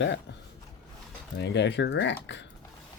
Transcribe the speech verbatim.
that. I got your rack.